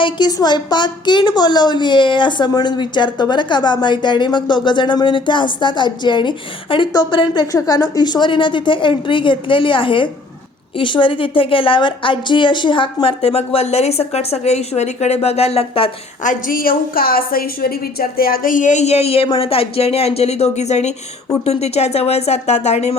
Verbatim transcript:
की स्वयंपाकीण बोलवली आहे असं म्हणून विचारतो बरं का मामा इथे. आणि मग दोघं जण मिळून इथे हसतात आजी आणि आणि तोपर्यंत प्रेक्षकांना ईश्वरीनं तिथे एंट्री घेतलेली आहे. ईश्वरी तिथे गेल्यावर आजी अशी हाक मारते. मग वल्लरी सकट सगळे ईश्वरीकडे बघायला लागतात. आजी येऊ का असं ईश्वरी विचारते. अगं ये ये ये म्हणत आजी आणि अंजली दोघी जणी उठून तिच्याजवळ जातात आणि